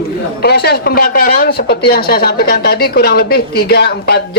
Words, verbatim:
Proses pembakaran seperti yang saya sampaikan tadi kurang lebih tiga sampai empat jam.